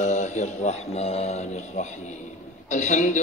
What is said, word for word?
الله الرحمن الرحيم. الحمد